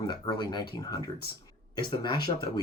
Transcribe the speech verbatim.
from the early nineteen hundreds. It's the mashup that we